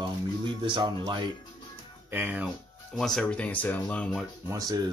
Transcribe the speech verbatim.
Um, you leave this out in light, and once everything is said and done, once it is